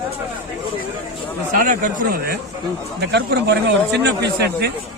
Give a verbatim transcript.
சாதா கற்பூரம் அது. இந்த கற்பூரம் பாருங்க, ஒரு சின்ன பீஸ் எடுத்து